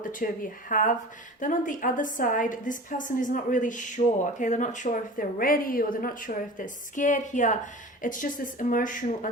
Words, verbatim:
the two of you have. Then on the other side, this person is not really sure, okay? They're not sure if they're ready, or they're not sure if they're scared here. It's just this emotional